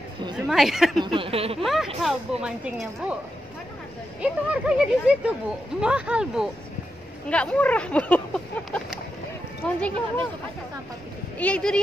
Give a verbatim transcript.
Lumayan. Mahal Bu mancingnya Bu. Itu harganya di situ Bu. Mahal Bu. Nggak murah Bu. Mancingnya Bu. Iya itu dia.